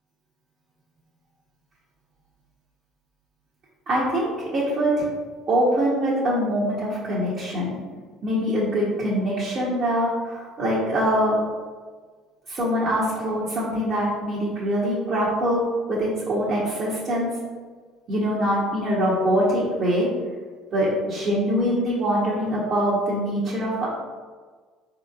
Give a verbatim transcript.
I think it would open with a moment of connection, maybe a good connection where, like, uh, someone asked Claude something that made it really grapple with its own existence, you know, not in a robotic way, but genuinely wondering about the nature of